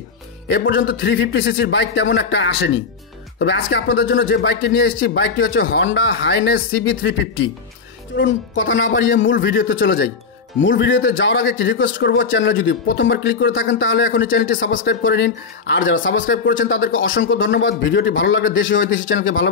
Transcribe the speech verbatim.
এ পর্যন্ত three fifty সিসির bike তেমন একটা আসেনি। তবে আজকে আপনাদের জন্য যে বাইকটি নিয়ে এসেছি, বাইকটি হচ্ছে Honda highness CB three fifty. চলুন কথা না বাড়িয়ে মূল ভিডিওতে চলে যাই। মূল ভিডিওতে যাওয়ার আগে একটি রিকোয়েস্ট করবো, চ্যানেলে যদি প্রথমবার ক্লিক করে থাকেন তাহলে এখনই চ্যানেলটি সাবস্ক্রাইব করে নিন। আর যারা সাবস্ক্রাইব করেছেন তাদেরকে অসংখ্য ধন্যবাদ। ভিডিওটি ভালো লাগলে দেশি হয় দেশি চ্যানেলকে ভালো